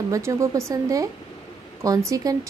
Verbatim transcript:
बच्चों को पसंद है? कौन सी कंट्री